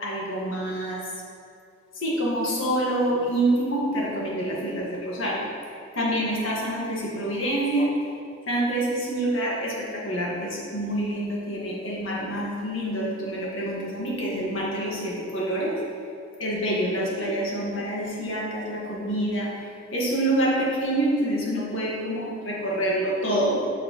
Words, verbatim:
algo más, sí, como solo, íntimo, te recomiendo las Islas del Rosario. También está San Andrés y Providencia. San Andrés es un lugar espectacular, es muy lindo, tiene el mar más lindo, tú me lo preguntas a mí, que es el mar de los siete colores. Es bello, las playas son paradisíacas, la comida, es un lugar pequeño, entonces uno puede como recorrerlo todo.